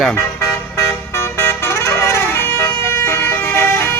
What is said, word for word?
Yan.